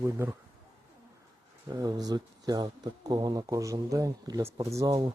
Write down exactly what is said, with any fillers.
Вибір взуття такого на кожен день для спортзалу.